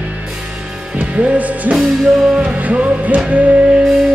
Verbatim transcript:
Best to your company.